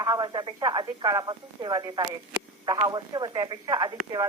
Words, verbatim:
दहा वर्षापेक्षा अधिक काळापासून सेवा देत आहेत. दहा वर्ष व त्यापेक्षा अधिक सेवा